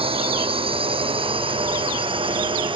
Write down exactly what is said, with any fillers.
(no speech)